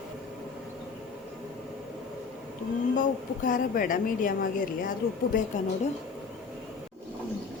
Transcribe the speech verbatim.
ತುಂಬ ಉಪ್ಪು ಖಾರ ಬೇಡ, ಮೀಡಿಯಮ್ ಆಗಿರಲಿ. ಆದರೂ ಉಪ್ಪು ಬೇಕಾ ನೋಡು.